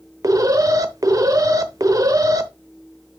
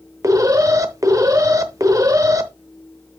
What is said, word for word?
(no speech)